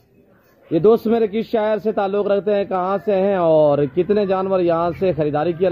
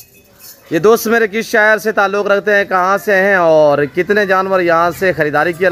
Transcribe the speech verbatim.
ये दोस्त मेरे किस शहर से ताल्लुक़ रखते हैं, कहाँ से हैं और कितने जानवर यहाँ से ख़रीदारी किया